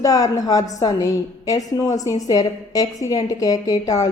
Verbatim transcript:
ਸਧਾਰਨ ਹਾਦਸਾ ਨਹੀਂ, ਇਸ ਨੂੰ ਅਸੀਂ ਸਿਰਫ ਐਕਸੀਡੈਂਟ ਕਹਿ ਕੇ ਟਾਲ